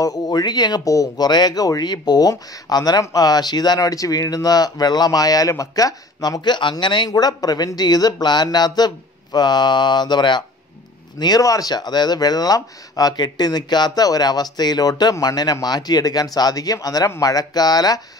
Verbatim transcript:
ഒഴുകി അങ്ങ് പോവും, കുറേയൊക്കെ ഒഴുകി പോവും. അന്നേരം ശീതാനം അടിച്ച് വീഴുന്ന വെള്ളമായാലും ഒക്കെ നമുക്ക് അങ്ങനെയും കൂടെ പ്രിവെൻറ്റ് ചെയ്ത് പ്ലാന്റിനകത്ത് എന്താ പറയുക നീർവാർച്ച, അതായത് വെള്ളം കെട്ടി നിൽക്കാത്ത ഒരവസ്ഥയിലോട്ട് മണ്ണിനെ മാറ്റിയെടുക്കാൻ സാധിക്കും. അന്നേരം മഴക്കാല